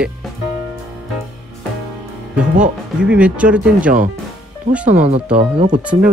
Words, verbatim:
やば、指めっちゃ荒れてんじゃん。どうしたのあなた。なんか爪